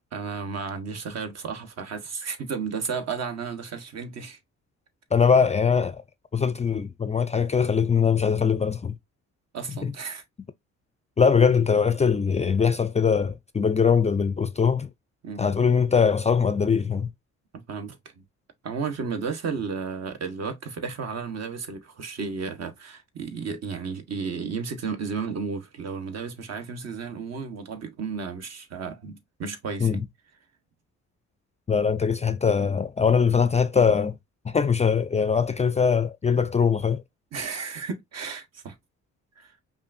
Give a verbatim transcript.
انا ما عنديش تخيل بصراحه، فحاسس كده ده سبب ادعى ان انا ما ادخلش بنتي. انا بقى يعني أنا وصلت لمجموعه حاجات كده خلتني ان انا مش عايز اخلف بنات خالص. اصلا. لا بجد، انت لو عرفت اللي بيحصل كده في الباك جراوند من وسطهم، انت مم. هتقول ان انت واصحابك مقدرين، فاهم؟ فاهمك. عموما في المدرسة ال- اللي وكل في الآخر على المدرس اللي بيخش ي- ي- يعني ي- يمسك زم- زمام الأمور. لو المدرس مش عارف يمسك زمام الأمور، الموضوع بيكون مش مش كويس يعني. مم. لا لا، انت جيت في حته، او انا اللي فتحت حته. مش ه- يعني لو قعدت اتكلم فيها جيب لك تروما، فاهم؟ صح.